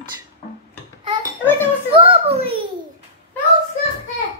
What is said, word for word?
Uh, it was wobbly. No, stop it.